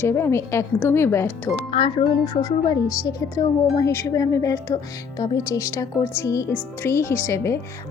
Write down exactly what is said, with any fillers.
হিসেবে আমি একদমই ব্যর্থ। আর রইল শ্বশুরবাড়ি, সেক্ষেত্রেও বৌমা হিসেবে আমি ব্যর্থ। তবে চেষ্টা করছি স্ত্রী হিসেবে